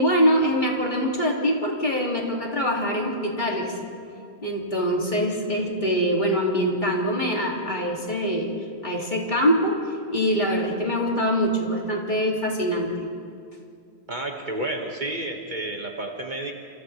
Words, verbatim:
Bueno, eh, me acordé mucho de ti porque me toca trabajar en hospitales. Entonces, este, bueno, ambientándome a, a ese, a ese campo y la verdad es que me ha gustado mucho, es bastante fascinante. Ah, qué bueno, sí, este, la parte médica.